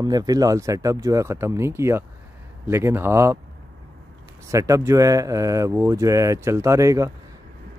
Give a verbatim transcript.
हमने फ़िलहाल सेटअप जो है ख़त्म नहीं किया, लेकिन हाँ सेटअप जो है वो जो है चलता रहेगा।